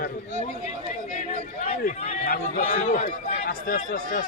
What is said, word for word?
আস্তে আস্তে আস্তে